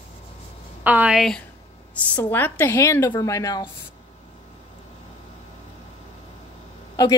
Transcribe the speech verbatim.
I slapped a hand over my mouth. Okay.